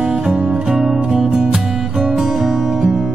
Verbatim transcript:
(no speech)